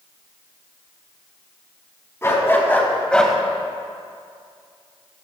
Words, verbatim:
(no speech)